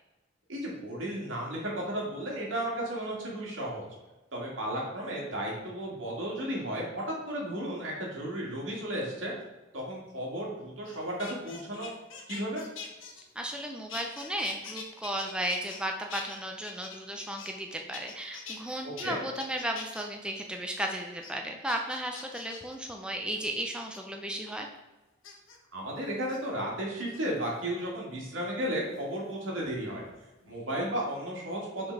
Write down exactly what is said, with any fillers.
এই যে বোর্ডে নাম লেখার কথাটা বললেন, এটা আমার কাছে মনে হচ্ছে খুবই সহজ। তবে পালাক্রমে দায়িত্ববোধ বদল যদি হয়, হঠাৎ করে ধরুন একটা জরুরি রোগী চলে এসছে, তখন খবর দ্রুত সবার কাছে পৌঁছানো কিভাবে? আসলে মোবাইল ফোনে গ্রুপ কল বা এই যে বার্তা পাঠানোর জন্য দ্রুত সংকেত দিতে পারে। ঘন্টি বা ওকে। বোতামের ব্যবস্থাও কিন্তু এক্ষেত্রে বেশ কাজে দিতে পারে। তো আপনার হাসপাতালে কোন সময় এই যে এই সমস্যাগুলো বেশি হয়? আমাদের এখানে তো রাতের শিফটে বা কেউ যখন বিশ্রামে গেলে খবর পৌঁছাতে দেরি হয়। মোবাইল বা অন্য সহজ পদ্ধতি